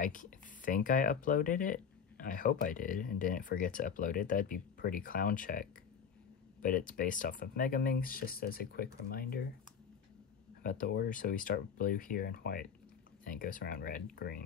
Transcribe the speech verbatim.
I think I uploaded it. I hope I did and didn't forget to upload it. That'd be pretty clown check. But it's based off of Megaminx, just as a quick reminder about the order. So we start with blue here and white, and it goes around red, green.